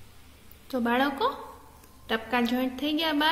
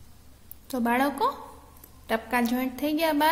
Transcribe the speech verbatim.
તો બાળકો ટપકા જોઈન્ટ થઈ ગયા બાદ